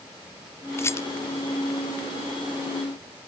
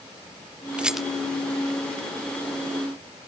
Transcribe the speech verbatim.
(no speech)